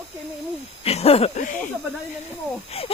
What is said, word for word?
Okay, may mo. Ipo sa banay na nimo.